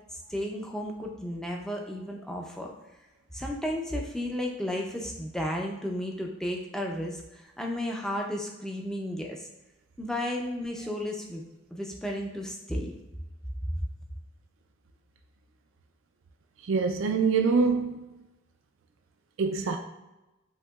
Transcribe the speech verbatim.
staying home could never even offer. Sometimes I feel like life is daring to me to take a risk, and my heart is screaming yes, while my soul is whi- whispering to stay. Yes, and you know, exactly.